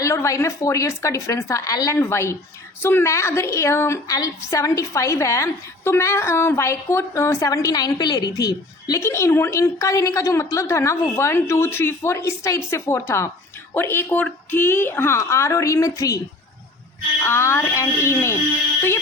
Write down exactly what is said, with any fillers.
L और Y में four years का डिफरेंस था, एल एंड वाई। सो मैं अगर एल सेवेंटी फाइव है तो मैं वाई uh, को सेवेंटी नाइन पे ले रही थी, लेकिन इन्होंने इनका देने का जो मतलब था ना वो वन टू थ्री फोर इस टाइप से फोर था, और एक और थी हाँ आर और ई में थ्री, आर एंड ई में, तो ये